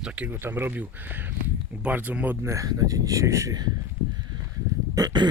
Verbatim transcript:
takiego tam robił, bardzo modne na dzień dzisiejszy.